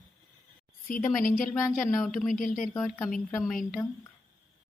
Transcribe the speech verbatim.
See the meningeal branch and now to medial pterygoid coming from main trunk.